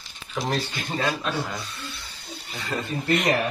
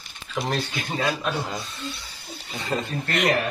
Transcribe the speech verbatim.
Kemiskinan, aduh. Intinya